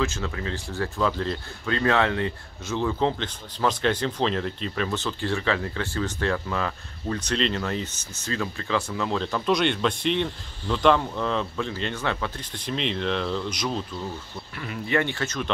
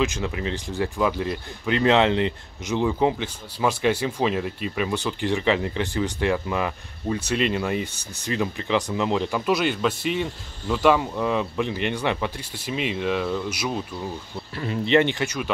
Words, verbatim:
Например, если взять в Адлере премиальный жилой комплекс «Морская симфония», такие прям высотки зеркальные, красивые стоят на улице Ленина и с, с видом прекрасным на море. Там тоже есть бассейн, но там, э, блин, я не знаю, по триста семей э, живут. Я не хочу там